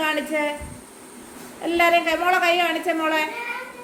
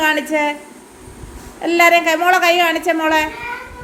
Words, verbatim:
കാണിച്ചേ എല്ലാരെയും കൈ മോളെ കൈ കാണിച്ചേ മോളെ.